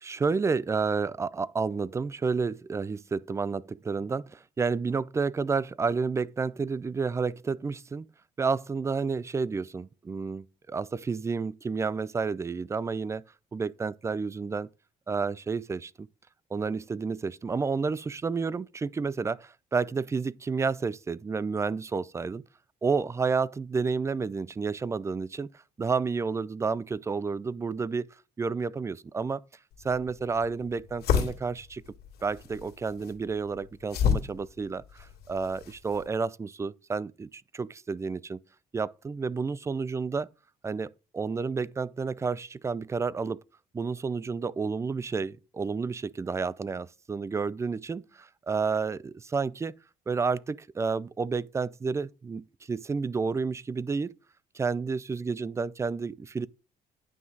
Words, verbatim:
Şöyle, eee, a a anladım, şöyle, eee, hissettim anlattıklarından. Yani, bir noktaya kadar ailenin beklentileriyle hareket etmişsin ve aslında, hani, şey diyorsun, ımm, aslında fiziğim, kimyam vs. de iyiydi ama yine bu beklentiler yüzünden, eee, şeyi seçtim, onların istediğini seçtim ama onları suçlamıyorum. Çünkü mesela belki de fizik, kimya seçseydin ve mühendis olsaydın o hayatı deneyimlemediğin için, yaşamadığın için daha mı iyi olurdu, daha mı kötü olurdu? Burada bir yorum yapamıyorsun ama sen mesela ailenin beklentilerine karşı çıkıp belki de o kendini birey olarak bir kanıtlama çabasıyla, aaa, işte, o Erasmus'u sen, eee, ç çok istediğin için yaptın ve bunun sonucunda, hani, onların beklentilerine karşı çıkan bir karar alıp bunun sonucunda olumlu bir şey, olumlu bir şekilde hayatına yansıttığını gördüğün için, aaa, sanki böyle artık, aaa, o beklentileri kesin bir doğruymuş gibi değil, kendi süzgecinden, kendi fili